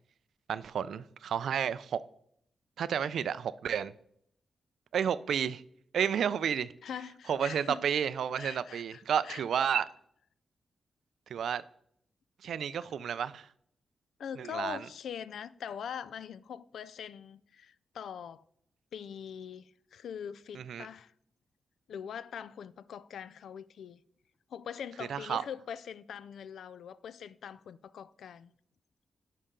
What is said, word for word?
ปันผลเขาให้หกถ้าจะไม่ผิดอะหกเดือนเอ้ยหกปีเอ้ยไม่ใช่หกปีดิฮะหกเปอร์เซ็นต์ต่อปีหกเปอร์เซ็นต์ต่อปีก็ถือว่า ถือว่าแค่นี้ก็คุ้มเลยปะเออก็โอหนึ่งล้านเคนะแต่ว่าหมายถึงหกเปอร์เซ็นต์ต่อปีคือฟิกอือฮึปะหรือว่าตามผลประกอบการเขาอีกทีหกเปอร์เซ็นต์ต่อปีนี่คือเปอร์เซ็นต์ตามเงินเราหรือว่าเปอร์เซ็นต์ตามผลประกอบการ